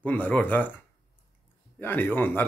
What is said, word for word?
Bunlar orada yani onlar